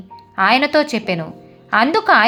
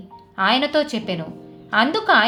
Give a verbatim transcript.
ఆయనతో చెప్పెను. అందుకు